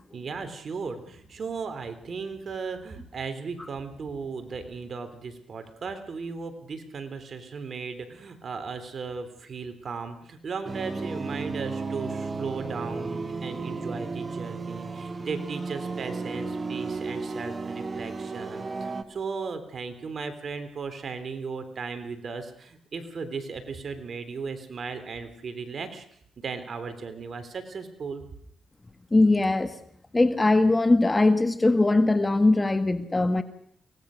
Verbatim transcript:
Yeah, sure. So I think uh, as we come to the end of this podcast, we hope this conversation made uh, us uh, feel calm. Long drives remind us to slow down and enjoy the journey. They teach us patience, peace, and self-reflection. So thank you, my friend, for sharing your time with us. If this episode made you smile and feel relaxed, then our journey was successful. Yes, like I want, I just want a long drive with uh, my